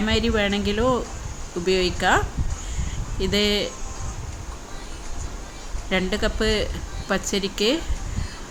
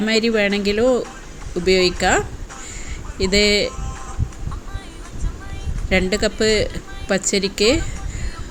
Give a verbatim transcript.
അരി വേണമെങ്കിലും ഉപയോഗിക്കാം. ഇത് രണ്ട് കപ്പ് പച്ചരിക്ക്